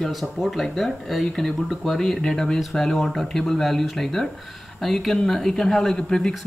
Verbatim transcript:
support like that. Uh, you can able to query database value or table values like that. And uh, you can uh, you can have like a prefix